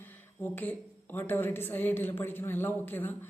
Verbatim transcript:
Okay, what ever it is, ஐஐடியில் படிக்கணும், எல்லாம் ஓகே தான்.